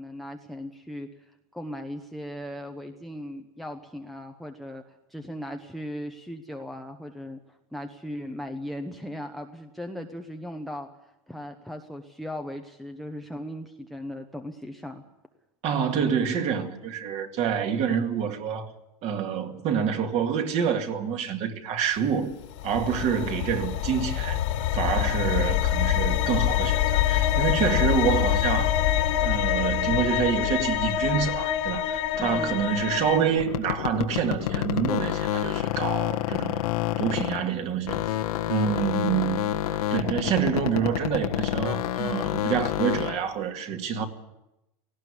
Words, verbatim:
能拿钱去购买一些违禁药品啊，或者只是拿去酗酒啊，或者拿去买烟这样，而不是真的就是用到他他所需要维持就是生命体征的东西上。啊，对对，是这样的，就是在一个人如果说呃困难的时候或饿饥饿的时候，我们选择给他食物，而不是给这种金钱，反而是可能是更好的选择。因为确实我好像呃听过就是有些瘾瘾君子嘛，对吧？他可能是稍微哪怕能骗到钱，能弄点钱，他就去搞这种毒品啊这些东西。嗯，对，在现实中，比如说真的有那些呃无家可归者呀，或者是乞讨。